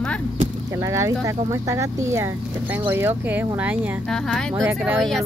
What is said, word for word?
Mamá. Que la Gaby está como esta gatilla que tengo yo, que es una araña. Ajá, entonces oye,